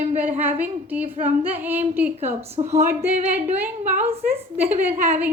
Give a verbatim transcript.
were having tea from the empty cups. What they were doing, mouses? They were having